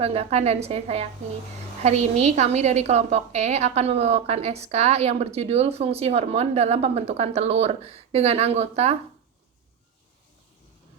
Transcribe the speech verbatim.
banggakan dan saya sayangin. Hari ini kami dari kelompok E akan membawakan S K yang berjudul Fungsi Hormon dalam Pembentukan Telur dengan anggota